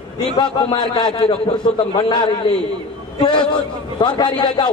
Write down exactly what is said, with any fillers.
दीपक कुमार कार्की र पुरुषोत्तम भण्डारीले त्यो सरकारी जग्गा